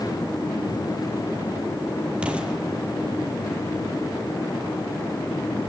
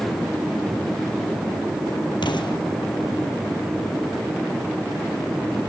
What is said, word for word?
(no speech)